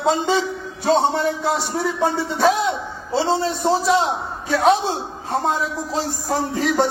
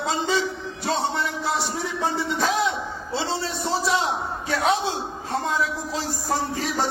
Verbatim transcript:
पंडित जो हमारे कश्मीरी पंडित थे, उन्होंने सोचा कि अब हमारे को कोई संधि